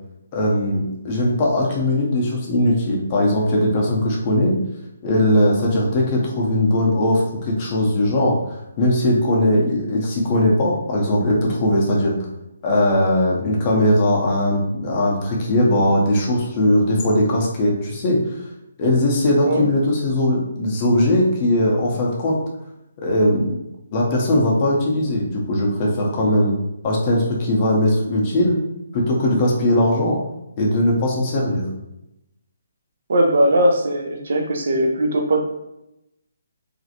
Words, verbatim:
Euh, j'aime pas accumuler des choses inutiles. Par exemple, il y a des personnes que je connais, elles, euh, c'est-à-dire dès qu'elles trouvent une bonne offre ou quelque chose du genre, même si elles connaît, elle s'y connaît pas, par exemple, elle peut trouver, c'est-à-dire euh, une caméra à un, à un prix qui est bas, des chaussures, des fois des casquettes, tu sais. Elles essaient Ouais. d'accumuler tous ces ob- des objets qui, euh, en fin de compte, euh, la personne ne va pas utiliser. Du coup, je préfère quand même acheter un truc qui va m'être utile plutôt que de gaspiller l'argent et de ne pas s'en servir. Ouais, bah là, c'est, je dirais que c'est plutôt pas